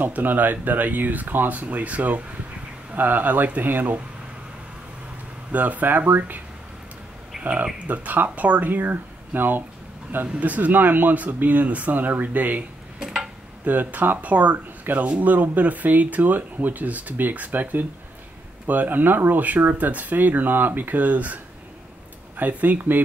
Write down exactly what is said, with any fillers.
something that I that I use constantly. So uh, I like to handle the fabric, uh, the top part here. Now uh, this is nine months of being in the sun every day. The top part got a little bit of fade to it, which is to be expected, but I'm not real sure if that's fade or not, because I think maybe